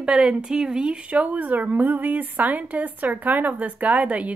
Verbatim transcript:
But in T V shows or movies, scientists are kind of this guy that you